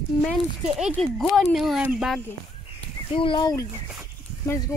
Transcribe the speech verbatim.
Mensen, ik ga niet naar bakken. Too lonely. Let's go.